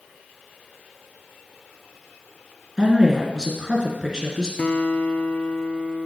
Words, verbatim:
Henriette was a perfect picture of his